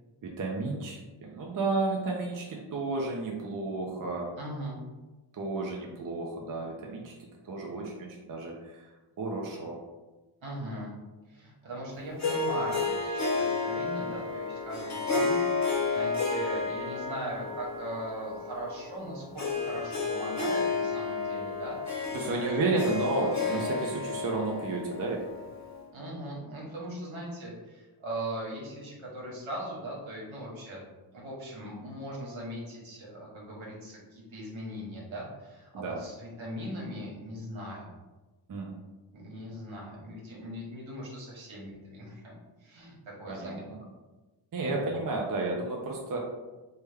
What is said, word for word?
Витаминчики. Ну да, витаминчики тоже неплохо. Тоже неплохо, да. Витаминчики- это тоже очень-очень даже хорошо. Мгм. Потому что я принимаю периодически витамины, да, то есть каждый день на неделю. И я не знаю, как, э, хорошо, насколько хорошо помогает на самом деле, да. То есть вы не Но уверены, но на всякий случай всё равно пьете, да, их? Мгм. Ну, потому что, знаете, а, есть вещи, которые сразу, да, то есть, ну, вообще, в общем, можно заметить, э, как говорится, какие-то изменения, да. А вот Да. с витаминами не знаю. Мгм. Не знаю. Види не не думаю, что со всеми витаминами такое Понятно. заметно. Не, я понимаю, да. Я думаю, просто